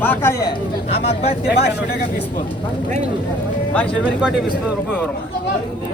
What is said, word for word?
পাকায়ে আমার বাড়িতে বাইশশো টাকা বিশ পদ মানুষের বাড়ি কয়টা বিশ পদ রুপে